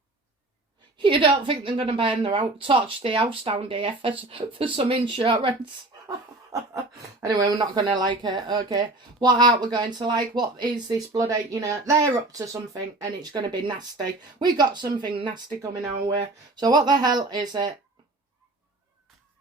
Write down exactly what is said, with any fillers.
You don't think they're going to burn their out, torch the house down there for, for some insurance? Anyway, we're not going to like it. Okay, what aren't we going to like? What is this bloody, you know, they're up to something and it's going to be nasty. We've got something nasty coming our way. So what the hell is it?